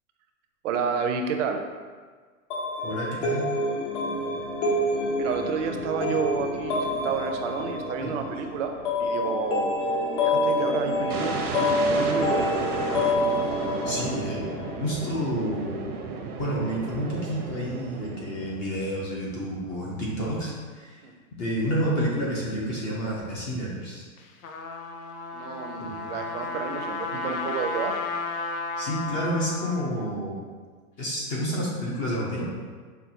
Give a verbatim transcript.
Hola David, ¿qué tal? Hola, ¿qué tal? Mira, el otro día estaba yo aquí sentado en el salón y estaba viendo una película y digo, fíjate que ahora hay películas que están en todo el mundo. Sí, eh, justo, bueno, me informé un poquito ahí de que en videos de YouTube o en TikToks de una nueva película que salió que se llama The Sinners. No, ni la conozco ahora mismo, si me puedes contar un poco de qué va. Sí, claro, es como... Es, ¿te gustan las películas de vampiro?